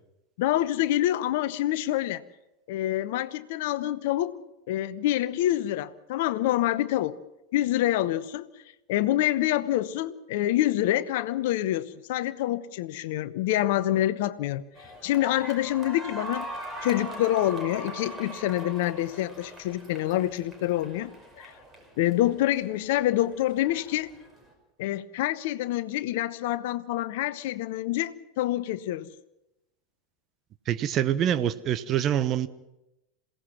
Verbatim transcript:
Daha ucuza geliyor ama şimdi şöyle. E, marketten aldığın tavuk e, diyelim ki yüz lira. Tamam mı? Normal bir tavuk. yüz liraya alıyorsun. E, bunu evde yapıyorsun. E, yüz liraya karnını doyuruyorsun. Sadece tavuk için düşünüyorum. Diğer malzemeleri katmıyorum. Şimdi arkadaşım dedi ki bana çocukları olmuyor. iki üç senedir neredeyse yaklaşık çocuk deniyorlar ve çocukları olmuyor. E, doktora gitmişler ve doktor demiş ki e, her şeyden önce ilaçlardan falan her şeyden önce tavuğu kesiyoruz. Peki sebebi ne? Östrojen hormonu